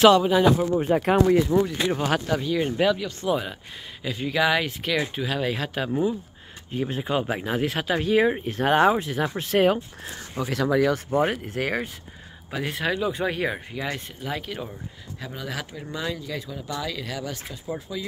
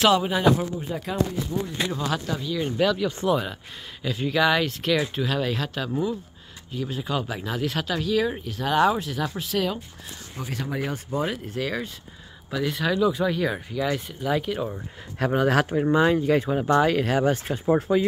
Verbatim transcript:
Solve nine four movies dot com. We just moved this beautiful hot tub here in Bellevue, Florida. If you guys care to have a hot tub move, you give us a call back. Now, this hot tub here is not ours. It's not for sale. Okay, somebody else bought it. It's theirs. But this is how it looks right here. If you guys like it or have another hot tub in mind, you guys want to buy and have us transport for you.